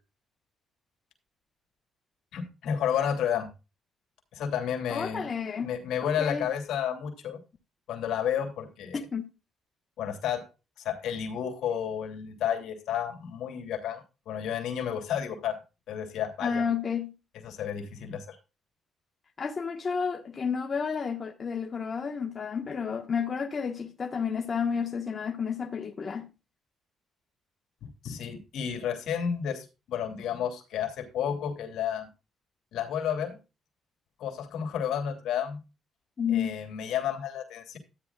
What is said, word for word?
El Jorobado de Notre Dame. Eso también me, Órale, me, me ok. vuela la cabeza mucho cuando la veo porque, bueno, está, o sea, el dibujo, el detalle está muy bacán. Bueno, yo de niño me gustaba dibujar, entonces decía, vaya, Ah, ok. eso se ve difícil de hacer. Hace mucho que no veo la de Jo- del Jorobado de Notre Dame, pero me acuerdo que de chiquita también estaba muy obsesionada con esa película. Sí, y recién, des- bueno, digamos que hace poco que la, las vuelvo a ver, cosas como Jorobado de Notre Dame Mm. eh, me llaman más la atención.